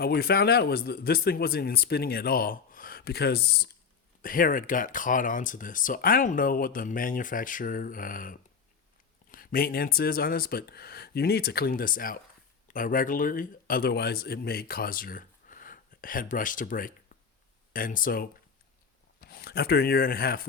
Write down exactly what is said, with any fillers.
what we found out was that this thing wasn't even spinning at all because Herod got caught onto this. So I don't know what the manufacturer uh, maintenance is on this, but you need to clean this out uh, regularly. Otherwise, it may cause your head brush to break. And so after a year and a half,